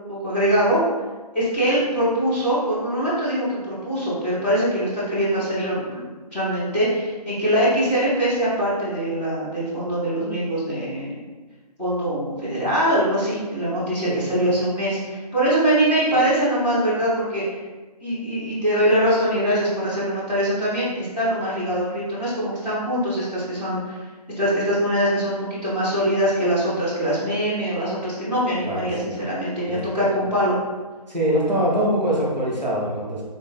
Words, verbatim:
un poco agregado, es que él propuso, por un momento dijo que propuso, pero parece que lo está queriendo hacer realmente, en que la X R P sea parte de la, del fondo de los gringos, de fondo federal o algo así, la noticia que salió hace un mes. Por eso me animé y parece nomás, ¿verdad? Porque, y, y, y te doy la razón y gracias por hacerme notar eso también, está nomás ligado a cripto, no es como que están juntos estas que son, estas, estas monedas que son un poquito más sólidas que las otras, que las meme o las otras que no me animaría sinceramente ni a tocar con palo. Sí, está, está un poco desactualizado en cuanto a